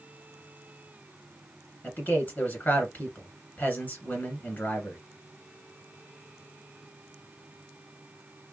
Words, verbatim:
At the gates there was a crowd of people, peasants, women, and drivers.